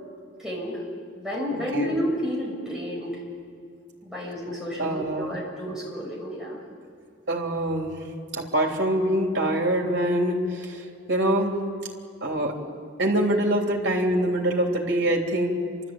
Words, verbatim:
think, when when do Okay. you feel drained by using social media Uh, or doom scrolling? Yeah. uh, Apart from being tired when, you know, uh, in the middle of the time, in the middle of the day, I think